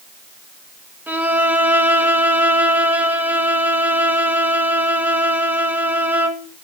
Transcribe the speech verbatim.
(no speech)